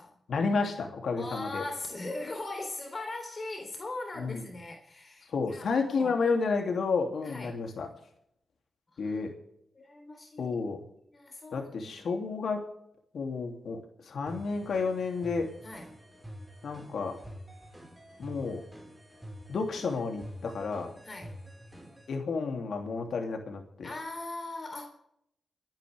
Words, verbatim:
なりました、おかげさまで。わあ、すごい素晴らしい。そうなんですうん。ね。そう、いや、最近はあの、読んでないけど、うん、なりはい。ました。え羨ましい。そう。いや、そうなんだって小学校さんねんかよねんで、はい。なんか、もう、読書の方に行ったから、はい。絵本が物足りなくなって。ああ、あ